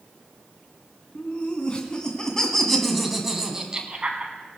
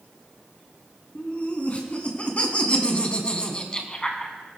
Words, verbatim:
(no speech)